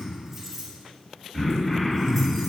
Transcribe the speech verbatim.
(no speech)